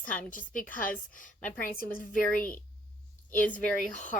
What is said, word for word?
time, just because my pregnancy was very, is very hard.